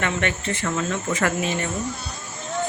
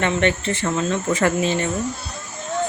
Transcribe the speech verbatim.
আমরা একটু সামান্য প্রসাদ নিয়ে নেব।